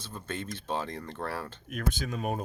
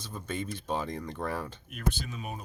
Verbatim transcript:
of a baby's body in the ground. You ever seen the Mona